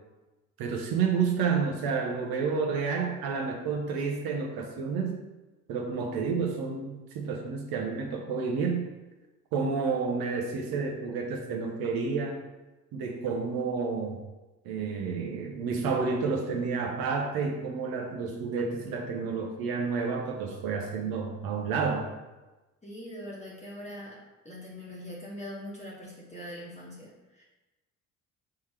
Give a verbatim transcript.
Pero sí me gustan, o sea, lo veo real, a lo mejor triste en ocasiones, pero como te digo, son situaciones que a mí me tocó vivir, cómo me deshice de juguetes que no quería, de cómo eh, mis favoritos los tenía aparte y cómo la- los juguetes y la tecnología nueva pues los fue haciendo a un lado. Sí, de verdad que ahora la tecnología ha cambiado mucho la perspectiva de la infancia.